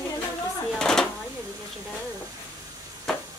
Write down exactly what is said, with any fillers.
เซียวน้อยอยู่ดีจะเด้อ